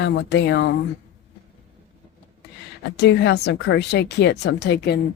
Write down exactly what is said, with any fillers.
with them. I do have some crochet kits I'm taking